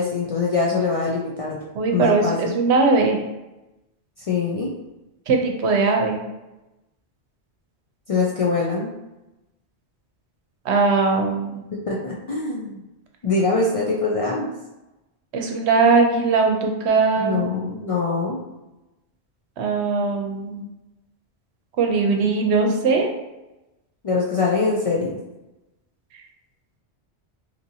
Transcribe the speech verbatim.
entonces ya eso le va a delimitar Uy, pero más es, es fácil. un ave. Sí, ¿Qué tipo de ave? de las que vuelan. Ah, Dígame usted tipos de aves. es un águila, un tucán, No, no. ah, colibrí, no sé. De los que salen en series.